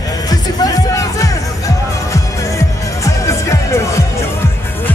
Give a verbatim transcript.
Sind Sie besser als ich? Seid das Geile.